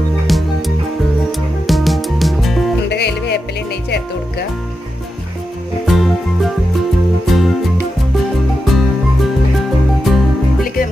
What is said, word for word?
കയ്യിൽ വേപ്പില ഉണ്ടെങ്കിൽ ചേർത്ത് കൊടുക്കുക.